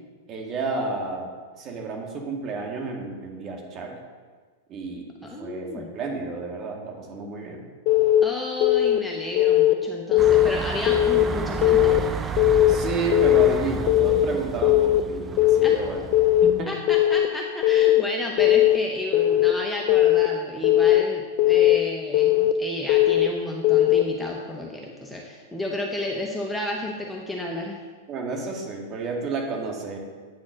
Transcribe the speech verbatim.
Ella celebramos su cumpleaños en, en Biarchac y, y fue, fue Ah. espléndido, de verdad, la pasamos muy bien. Ay, me alegro mucho entonces, pero había mu- mucha gente. Sí, pero adivina, todos preguntaban por ti, así que bueno. Bueno, pero es que i- no me había acordado. Igual eh, ella tiene un montón de invitados por doquier, entonces yo creo que le, le sobraba gente con quien hablar. Bueno, eso sí, pero ya tú la conoces.